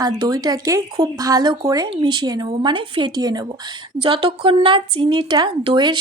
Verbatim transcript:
আর দইটাকে খুব ভালো করে মিশিয়ে নেব, মানে ফেটিয়ে নেব। যতক্ষণ না চিনিটা দইয়ের